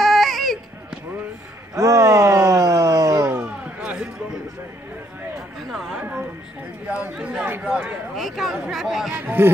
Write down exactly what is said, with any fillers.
Bro! No. He comes right back at